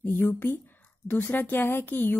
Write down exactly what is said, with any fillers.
UP. दूसरा क्या है कि